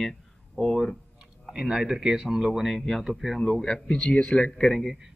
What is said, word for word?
है। और in either case हम लोगों ने या तो फिर हम लोग एफ पी जी ए सेलेक्ट करेंगे